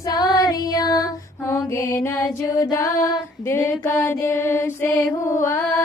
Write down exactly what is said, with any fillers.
सारियां होंगे न जुदा, दिल का दिल से हुआ